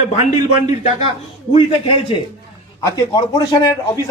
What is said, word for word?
Bundle bundle টাকা উইতে খেলছে। আজকে কর্পোরেশনের অফিস